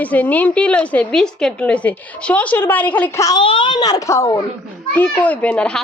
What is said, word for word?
নিমটি লইছে বিস্কিট লইছে শ্বশুর বাড়ি খালি খাওন আর খাওন কি কইবেন আর